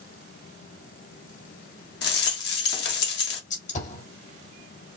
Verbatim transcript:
(no speech)